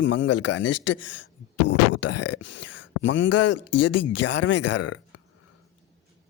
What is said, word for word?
मंगल का अनिष्ट दूर होता है। मंगल यदि ग्यारहवें घर